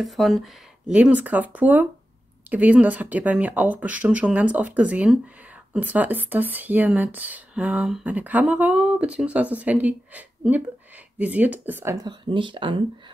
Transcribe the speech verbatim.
von Lebenskraft pur gewesen. Das habt ihr bei mir auch bestimmt schon ganz oft gesehen. Und zwar ist das hier mit, ja, meine Kamera bzw. das Handy nipp, visiert ist einfach nicht an.